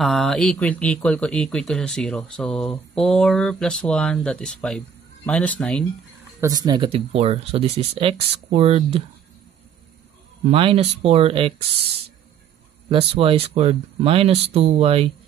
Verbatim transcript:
uh, equal, equal, equal ko sa zero. So, four plus one, that is five. Minus nine, that is negative four. So, this is x squared minus four x plus y squared minus two y